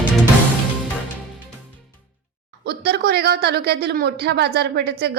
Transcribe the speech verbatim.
उत्तर कोरेगाव तालुक्यातील मोठ्या बाजारपेठेचे